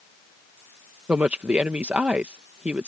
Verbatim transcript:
So much for the enemy's eyes, he would